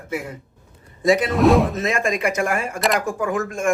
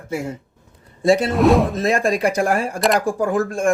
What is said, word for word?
सकते हैं, लेकिन वो नया तरीका चला है। अगर आपको पर होल